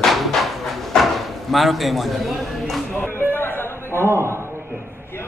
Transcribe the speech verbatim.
من رو پیمان دارم. آها